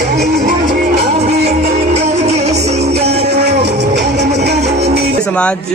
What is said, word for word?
समाज